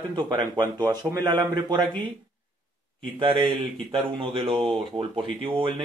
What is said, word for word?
atento para en cuanto asome el alambre por aquí, quitar, el, quitar uno de los, o el positivo o el negativo,